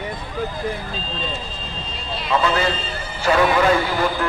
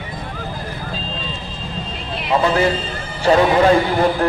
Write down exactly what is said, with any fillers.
আমাদের চরঘোড়া ইতিমধ্যে